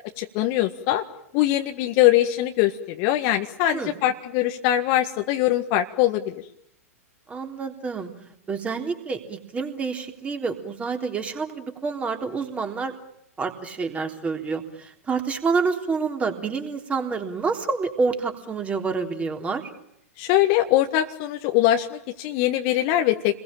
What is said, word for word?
açıklanıyorsa bu yeni bilgi arayışını gösteriyor. Yani sadece Hımm. farklı görüşler varsa da yorum farkı olabilir. Anladım. Özellikle iklim değişikliği ve uzayda yaşam gibi konularda uzmanlar farklı şeyler söylüyor. Tartışmaların sonunda bilim insanları nasıl bir ortak sonuca varabiliyorlar? Şöyle, ortak sonuca ulaşmak için yeni veriler ve teknolojiler